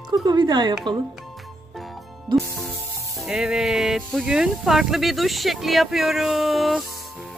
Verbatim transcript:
Koko bir daha yapalım. Duş. Evet, bugün farklı bir duş şekli yapıyoruz.